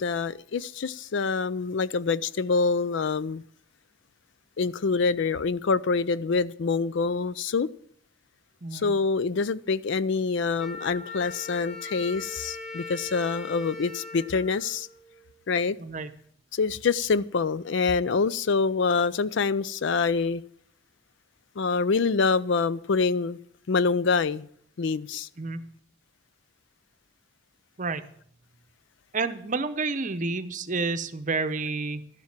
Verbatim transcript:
uh, it's just um, like a vegetable um, included or incorporated with mongo soup. So it doesn't make any um, unpleasant taste because uh, of its bitterness, right? Right. So it's just simple. And also, uh, sometimes I uh, really love um, putting malunggay leaves. Mhm. Right. And malunggay leaves is very